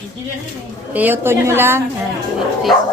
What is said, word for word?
Tiyo to nyo lang.